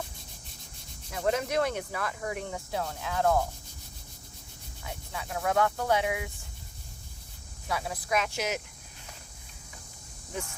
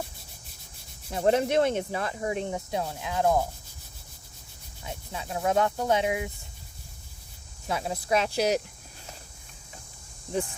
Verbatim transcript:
Now what I'm doing is not hurting the stone at all. It's not going to rub off the letters. It's not going to scratch it. This